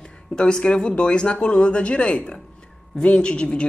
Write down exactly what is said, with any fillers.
Então eu escrevo dois na coluna da direita. vinte dividido